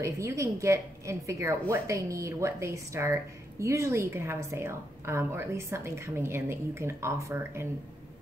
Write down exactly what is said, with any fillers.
If you can get and figure out what they need, what they start, usually you can have a sale um, or at least something coming in that you can offer and